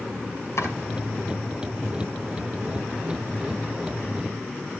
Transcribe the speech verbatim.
(no speech)